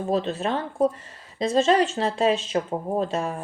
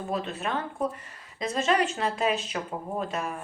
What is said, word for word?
суботу зранку, незважаючи на те, що погода